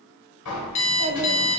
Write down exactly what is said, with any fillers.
Tadi